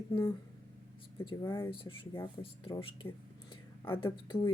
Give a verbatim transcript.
Сподіваюся, що якось трошки адаптує.